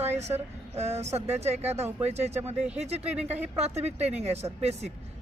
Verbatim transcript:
आहे सर, सध्याच्या एका धावपळीच्या ह्याच्यामध्ये हे जे ट्रेनिंग आहे प्राथमिक ट्रेनिंग आहे सर, बेसिक